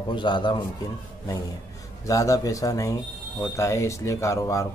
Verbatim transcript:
को ज़्यादा मुमकिन नहीं है, ज़्यादा पैसा नहीं होता है, इसलिए कारोबार